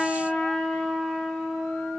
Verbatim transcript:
(no speech)